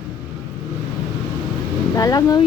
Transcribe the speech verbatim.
Dalangaw